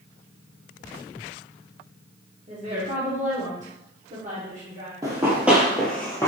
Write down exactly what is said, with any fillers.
It is very probable I won't, replied Lucian dryly.